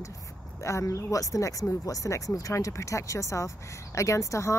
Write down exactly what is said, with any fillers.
Um, what's the next move? What's the next move? Trying to protect yourself against a harm.